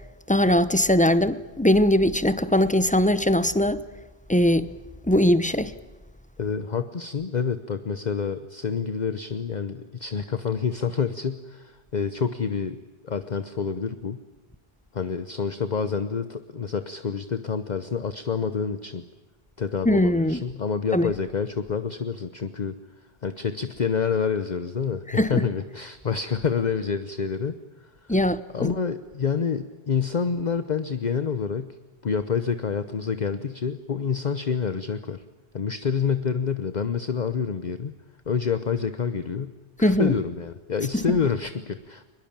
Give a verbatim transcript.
daha rahat hissederdim. Benim gibi içine kapanık insanlar için aslında e, bu iyi bir şey. E, haklısın. Evet bak mesela senin gibiler için yani içine kafanı insanlar için e, çok iyi bir alternatif olabilir bu. Hani sonuçta bazen de ta- mesela psikolojide tam tersine açılamadığın için tedavi Hmm, olamıyorsun. Ama bir yapay tabii. zekaya çok rahat açılırsın. Çünkü hani ChatGPT'ye neler neler yazıyoruz değil mi? Yani başkalarına demeyeceğimiz şeyleri. Ya Ama yani insanlar bence genel olarak bu yapay zeka hayatımıza geldikçe o insan şeyini arayacaklar. Yani müşteri hizmetlerinde bile ben mesela arıyorum bir yeri. Önce yapay zeka geliyor. Küfrediyorum yani. Ya istemiyorum çünkü.